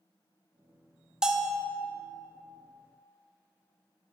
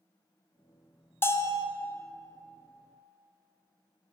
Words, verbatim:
(no speech)